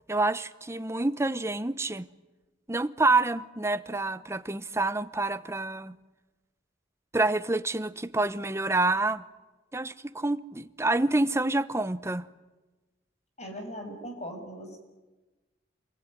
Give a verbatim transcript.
Eu acho que muita gente não para, né, pra, pra pensar, não para pra, pra refletir no que pode melhorar. Eu acho que com- a intenção já conta. É verdade, eu concordo com você.